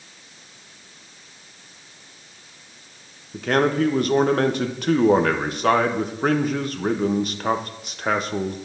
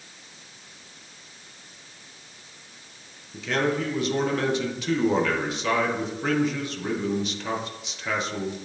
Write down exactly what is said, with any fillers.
The canopy was ornamented too on every side with fringes, ribbons, tufts, tassels,